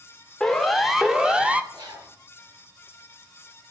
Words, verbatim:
(no speech)